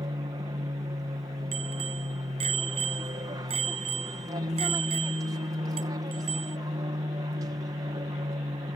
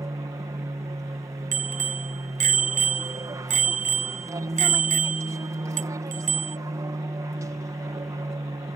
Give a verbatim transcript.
(no speech)